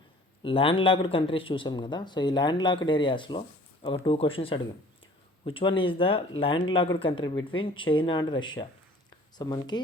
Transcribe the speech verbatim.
Land locked countries చూసాం కదా. So ఈ ల్యాండ్ లాక్డ్ ఏరియాస్లో ఒక టూ క్వశ్చన్స్ అడిగాం. Which one is the land locked country between China and Russia. So మనకి